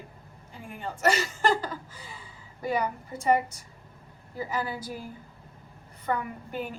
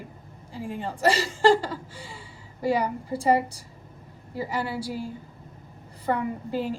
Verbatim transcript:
anything else. But yeah, protect your energy from being